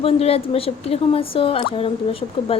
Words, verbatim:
বন্ধুরা তোমরা সব কিরকম আছো? আশা করি তোমরা সব খুব ভালো